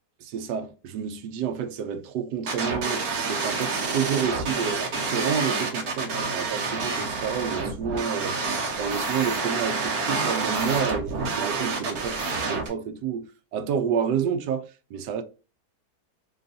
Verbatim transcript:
C'est ça. Je me suis dit: «En fait, ça va être trop contraignant». Et en fait, trop dur aussi de c'est vraiment le côté compliqué, en fait. On parle souvent de cette parole, on est souvent, heu, enfin, on est souvent les premiers à critiquer ça, même moi, heu, je me rends compte que des fois je critique les profs et tout, à tort ou à raison, tu vois? Mais ça reste